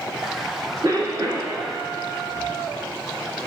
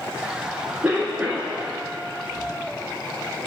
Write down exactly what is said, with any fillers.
(no speech)